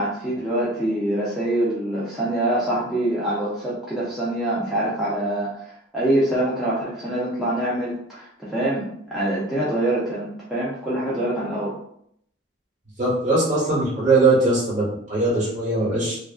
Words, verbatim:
في دلوقتي رسائل في ثانية يا صاحبي على الواتساب كده، في ثانية مش عارف على أي رسالة ممكن أبعتها لك في ثانية نطلع نعمل. أنت فاهم؟ يعني الدنيا اتغيرت، يعني أنت فاهم كل حاجة اتغيرت عن الأول. بالظبط يا اسطى، اصلا الحريه دلوقتي يا اسطى بقت مقيده شويه، ما بقاش